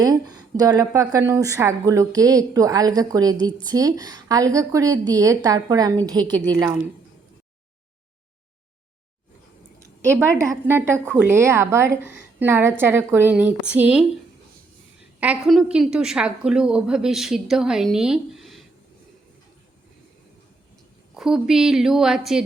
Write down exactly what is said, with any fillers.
দলা পাকানো শাকগুলোকে একটু আলগা করে দিচ্ছি। আলগা করে দিয়ে তারপর আমি ঢেকে দিলাম। এবার ঢাকনাটা খুলে আবার নাড়াচাড়া করে নিচ্ছি। এখনও কিন্তু শাকগুলো ওভাবে সিদ্ধ হয়নি, খুবই লো আঁচে